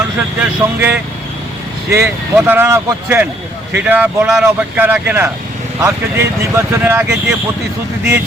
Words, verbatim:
মানুষদের সঙ্গে যে প্রতারণা করছেন সেটা বলার অপেক্ষা রাখে না। আজকে যে নির্বাচনের আগে যে প্রতিশ্রুতি দিয়েছে